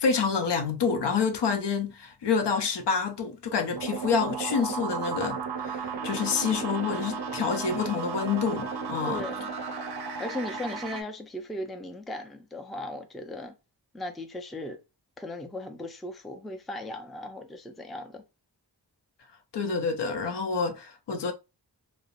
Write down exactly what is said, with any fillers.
非常冷两度，然后又突然间热到十八度，就感觉皮肤要迅速的那个就是吸收或者是调节不同的温度，嗯。是，而且你说你现在要是皮肤有点敏感的话，我觉得那的确是可能你会很不舒服，会发痒啊，或者是怎样的。对的对的，然后我我昨